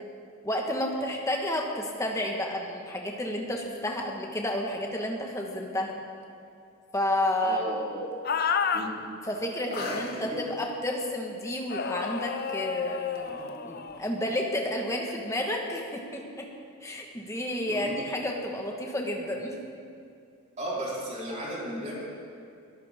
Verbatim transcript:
وقت ما بتحتاجها بتستدعي بقى الحاجات اللي انت شفتها قبل كده او الحاجات اللي انت خزنتها. ف ففكرة ان انت تبقى بترسم دي ويبقى عندك امباليتة الوان في دماغك دي يعني حاجة بتبقى لطيفة جدا. اه بس العدد من